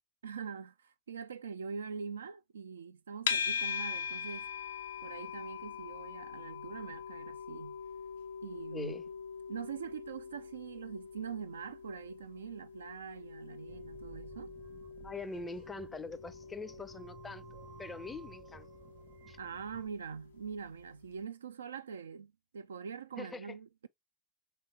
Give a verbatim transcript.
Ajá. Fíjate que yo vivo en Lima y estamos cerquita al mar, entonces por ahí también que si yo voy a, a la altura me va a caer así. Y mm, Sí. no sé si a ti te gusta así los destinos de mar, por ahí también, la playa, la arena, todo eso. Ay, a mí me encanta. Lo que pasa es que mi esposo no tanto, pero a mí me encanta. Ah, mira, mira, mira, si vienes tú sola te, te podría recomendar.